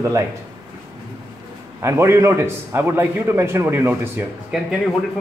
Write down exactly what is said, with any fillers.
the light. And what do you notice? I would like you to mention what you notice here. Can, can you hold it for